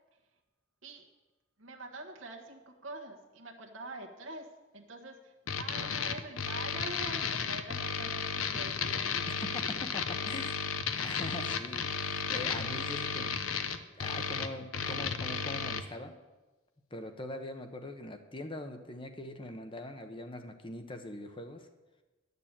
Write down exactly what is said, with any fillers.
Y me mandaron a traer cinco cosas y me acordaba de tres. Entonces, ya de una vez entraba a la almuerzo, ya tenía que hacer Sí. Eh, a mí sí, este, ay, cómo, cómo, cómo, cómo molestaba. Pero todavía me acuerdo que en la tienda donde tenía que ir me mandaban, había unas maquinitas de videojuegos